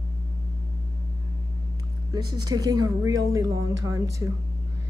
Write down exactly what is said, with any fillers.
This is taking a really long time too.